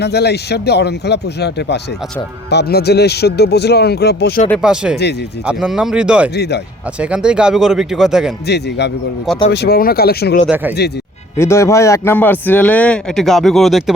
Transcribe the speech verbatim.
পাবনা জেলা ঈশ্বরদী অরণখোলা পশুহাটের পাশে। আচ্ছা, পাবনা জেলা ঈশ্বরদী উপজেলা অরণখোলা পশুহাটের পাশে। জি জি জি। আপনার নাম হৃদয়? হৃদয়। আচ্ছা, এখান থেকে গাভী গরু বিক্রি করে থাকেন? জি জি, গাভী গরু। কথা বেশি পারবো না, কালেকশন গুলো দেখাই। জি জি। হৃদয় ভাই, এক নাম্বার সিরিয়ালে একটি গাভী গরু দেখতে